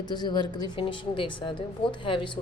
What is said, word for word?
ਤੁਸੀਂ ਵਰਕ ਦੀ ਫਿਨਿਸ਼ਿੰਗ ਦੇਖ ਸਕਦੇ ਹੋ, ਬਹੁਤ ਹੈਵੀ